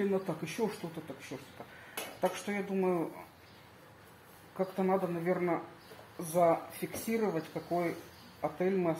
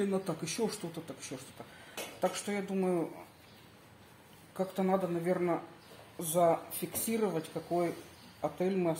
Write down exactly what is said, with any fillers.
так, еще что-то, так, еще что-то. Так что я думаю, как-то надо, наверное, зафиксировать, какой отель мы